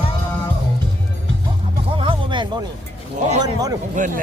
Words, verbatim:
ของเฮาบ่แม่นบ่นี่ของเพิ่นบ่นี่ของเพิ่น